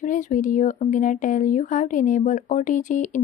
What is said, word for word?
today's video I'm gonna tell you how to enable O T G in